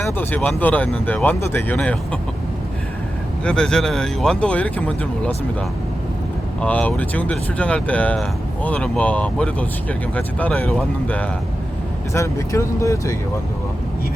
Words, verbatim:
생각도 없이 완도라 했는데 완도 대교네요. 근데 저는 완도가 이렇게 먼 줄 몰랐습니다. 아, 우리 직원들이 출장할 때 오늘은 뭐 머리도 식힐 겸 같이 따라 이러 왔는데 이 사람이 몇 킬로 정도였죠 이게 완도가?